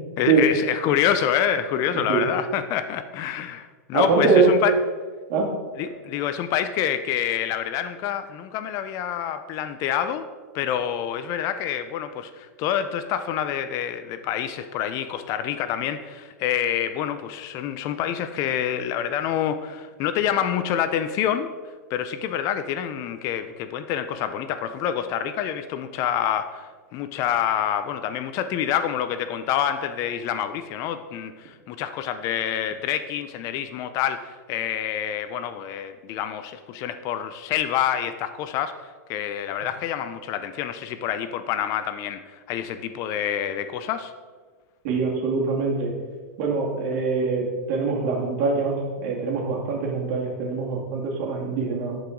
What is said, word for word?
Es, es, es curioso, ¿eh? Es curioso, la verdad. No, pues es un país... Digo, es un país que, que la verdad nunca, nunca me lo había planteado, pero es verdad que, bueno, pues toda, toda esta zona de, de, de países por allí, Costa Rica también, eh, bueno, pues son, son países que la verdad no, no te llaman mucho la atención, pero sí que es verdad que, tienen, que, que pueden tener cosas bonitas. Por ejemplo, de Costa Rica yo he visto mucha... mucha, bueno, también mucha actividad, como lo que te contaba antes de Isla Mauricio, ¿no? Muchas cosas de trekking, senderismo, tal, eh, bueno, pues, digamos, excursiones por selva y estas cosas, que la verdad es que llaman mucho la atención. No sé si por allí, por Panamá, también hay ese tipo de, de cosas. Sí, absolutamente. Bueno, eh, tenemos las montañas, eh, tenemos bastantes montañas, tenemos bastantes zonas indígenas